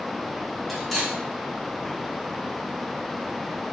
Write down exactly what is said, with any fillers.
(no speech)